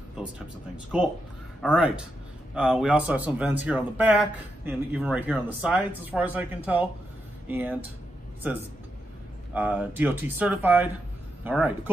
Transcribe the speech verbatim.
those types of things. Cool. All right. Uh, we also have some vents here on the back and even right here on the sides, as far as I can tell. And it says uh, D O T certified. All right, cool.